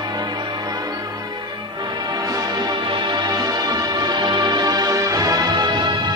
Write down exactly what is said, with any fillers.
(no speech)